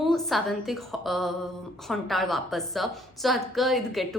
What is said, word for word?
ಸಾವಂತಿಗೆ ಹೊಂಟಾಳ ವಾಪಸ್. ಸೊ ಅದಕ್ಕೆ ಇದು ಗೆಟ್